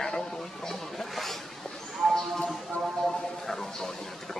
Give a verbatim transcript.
Caro tôi không được hết. Caro tôi